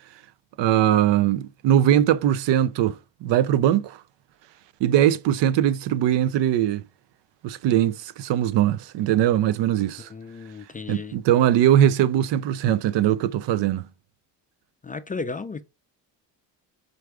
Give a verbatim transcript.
ah, noventa por cento vai para o banco e dez por cento ele distribui entre os clientes que somos nós, entendeu? É mais ou menos isso. Hum, En- entendi. Então ali eu recebo cem por cento, entendeu? O que eu tô fazendo. Ah, que legal.